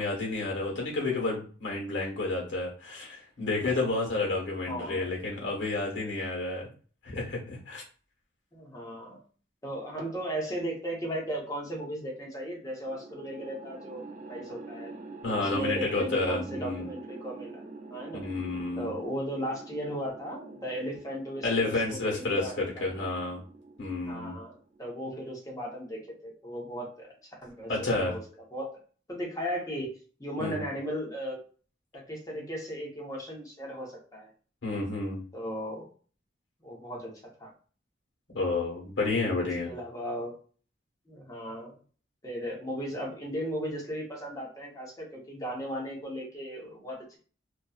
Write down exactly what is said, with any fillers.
याद ही नहीं आ रहा होता, नहीं कभी कभार माइंड ब्लैंक हो जाता है। देखे तो बहुत सारा डॉक्यूमेंट्री है हाँ लेकिन अभी याद ही नहीं आ रहा है। हाँ। तो हम तो ऐसे देखते हैं कि भाई क- कौन से मूवीज देखने चाहिए, जैसे ऑस्कर वगैरह का जो प्राइस होता है हाँ उसमें नॉमिनेटेड देखते हैं होता कि है। कौन से हम्म। डॉक्यूमेंट्री को मिला है ना। तो हम्म। वो जो लास्ट ईयर हुआ था, the elephant whisperers elephants movie whisperers जो करके हाँ। निकाला। हाँ हम्म। हाँ। तो वो फिर उसके बाद हम देखे थे, तो वो बहुत अच्छा अच्छा। मैसेज था उसका, बहुत तो दिखाया कि ह्यूमन एंड हम्म। एनिमल किस तरीके से एक इमोशन शेयर हो सकता है। हम्म। हम्म। तो वो बहुत अच्छा था। ओ, बढ़िया है बढ़िया उसके है। अलावा हाँ, फिर मूवीज, अब इंडियन मूवीज इसलिए भी पसंद आते हैं खासकर क्योंकि गाने वाने को लेके बहुत अच्छे